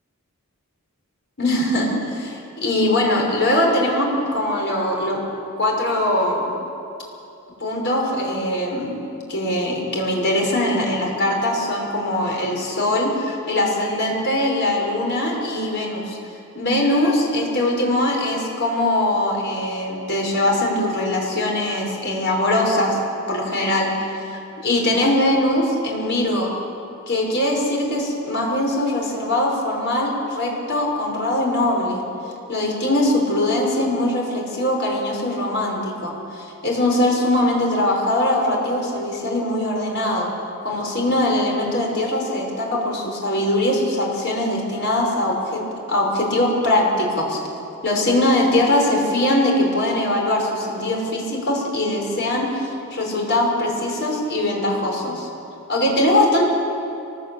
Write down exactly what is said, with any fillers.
Y bueno, luego tenemos como lo- los cuatro puntos eh, que, que me interesan en, la- en las cartas son como el Sol, el ascendente, la Luna y Venus. Venus, este último, es como eh, te llevas en tus relaciones eh, amorosas, por lo general. Y tenés Venus en Virgo, que quiere decir que es- más bien sos reservado, formal, recto, honrado y noble. Lo distingue su prudencia, es muy reflexivo, cariñoso y romántico. Es un ser sumamente trabajador, ahorrativo, servicial y muy ordenado. Como signo del elemento de tierra se destaca por su sabiduría y sus acciones destinadas a, objet- a objetivos prácticos. Los signos de tierra se fían de que pueden evaluar sus sentidos físicos y desean resultados precisos y ventajosos. Ok, tenés bastante.